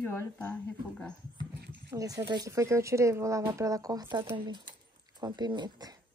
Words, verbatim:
de óleo para refogar. E essa daqui foi que eu tirei, vou lavar para ela cortar também com a pimenta.